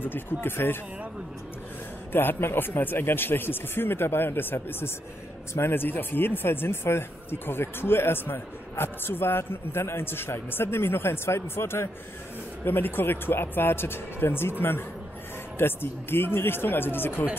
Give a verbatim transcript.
wirklich gut gefällt. Da hat man oftmals ein ganz schlechtes Gefühl mit dabei und deshalb ist es aus meiner Sicht auf jeden Fall sinnvoll, die Korrektur erstmal abzuwarten und dann einzusteigen. Das hat nämlich noch einen zweiten Vorteil. Wenn man die Korrektur abwartet, dann sieht man, dass die Gegenrichtung, also diese Korrektur